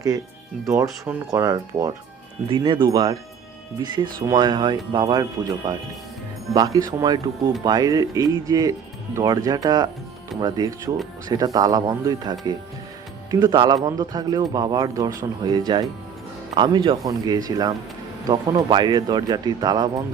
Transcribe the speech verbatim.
কে দর্শন করার পর দিনে দুবার বিশেষ সময় হয় বাবার পুজো পাঠ। বাকি সময়টুকু বাইরের এই যে দরজাটা তোমরা দেখছো সেটা তালা বন্ধই থাকে, কিন্তু তালা বন্ধ থাকলেও বাবার দর্শন হয়ে যায়। আমি যখন গিয়েছিলাম তখনও বাইরের দরজাটি তালা বন্ধ